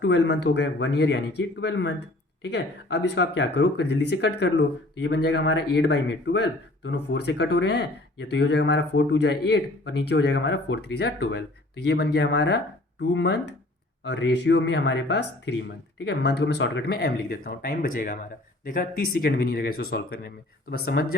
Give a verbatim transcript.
Twelve month हो गए, one year यानी कि ट्वेल्व मंथ, ठीक है। अब इसको आप क्या करो, जल्दी से कट कर लो, तो ये बन जाएगा हमारा एट बाई में ट्वेल्व, दोनों फोर से कट हो रहे हैं, ये तो ये हो जाएगा हमारा फोर टू जाए एट और नीचे हो जाएगा हमारा फोर थ्री जाए ट्वेल्व, तो ये बन गया हमारा टू मंथ और रेशियो में हमारे पास थ्री मंथ, ठीक है। मंथ को मैं शॉर्टकट में एम लिख देता हूँ, टाइम बचेगा हमारा, देखा तीस सेकंड भी नहीं लगा इसको सॉल्व करने में, तो बस समझ